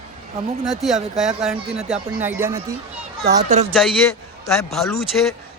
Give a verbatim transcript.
અમુક નથી, હવે કયા કારણથી નથી આપણને આઈડિયા નથી. તો આ તરફ જઈએ તો આ ભાલુ છે,